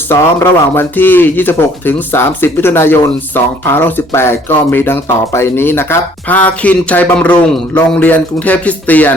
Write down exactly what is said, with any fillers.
ซ้อมระหว่างวันที่ยี่สิบหกถึงสามสิบมิถุนายนสองพันห้าร้อยหกสิบแปดก็มีดังต่อไปนี้นะครับภาคินชัยบำรุงโรงเรียนกรุงเทพคริสเตียน